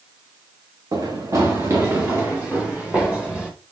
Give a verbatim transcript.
(no speech)